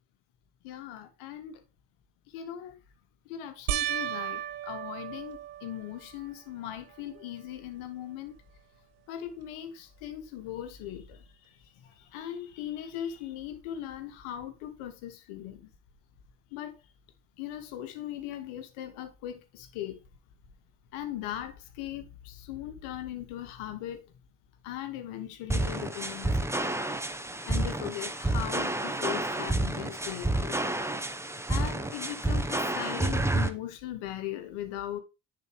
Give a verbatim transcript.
Yeah, and you know, you're absolutely right. Avoiding emotions might feel easy in the moment, but it makes things worse later. And teenagers need to learn how to process feelings. But you know, social media gives them a quick escape, and that escape soon turn into a habit and eventually a dependency. And they forget how to face challenges daily. And it becomes a silent emotional barrier without